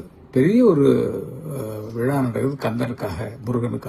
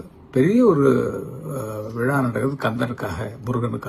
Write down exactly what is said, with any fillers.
பெரிய ஒரு விழா நடக்குது கந்தனுக்காக, முருகனுக்காக.